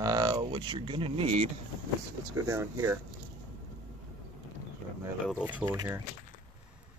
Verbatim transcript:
Uh, what you're gonna need is, let's go down here. I have my little tool here.